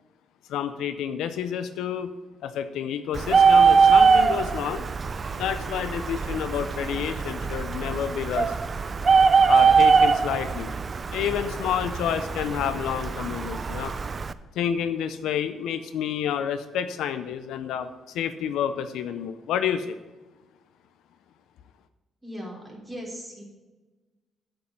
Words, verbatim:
from treating diseases to affecting ecosystem. If something goes wrong, that's why decision about radiation should never be rushed or taken slightly. Even small choice can have long-term effects. You know? Thinking this way makes me uh, respect scientists and uh, safety workers even more. What do you say? Yeah, yes,